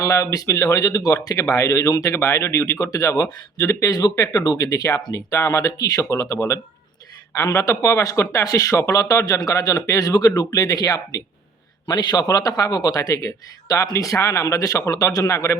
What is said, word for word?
আল্লাহ বিসমিল্লাহ হয়ে যদি ঘর থেকে বাইরে রুম থেকে বাইরে ডিউটি করতে যাব, যদি ফেসবুকটা একটু ঢুকে দেখি আপনি, তো আমাদের কি সফলতা বলেন? আমরা তো প্রবাস করতে আসি সফলতা অর্জন করার জন্য, ফেসবুকে ঢুকলেই দেখি আপনি, মানে সফলতা পাবো কোথায় থেকে? তো আপনি চান আমরা যে সফলতা অর্জন না করে